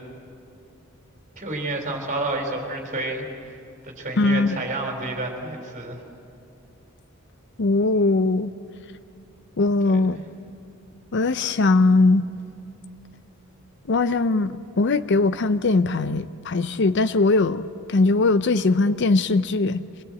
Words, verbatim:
Q 音乐上刷到一首日推的纯音乐采样了这一段台词。哦，我我在想，我好像我会给我看电影排排序，但是我有感觉我有最喜欢的电视剧。